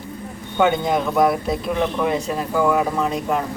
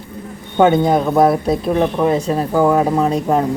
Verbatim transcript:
പടിഞ്ഞാറ് ഭാഗത്തേക്കുള്ള പ്രവേശന കവാടമാണ് ഈ കാണുന്നത്.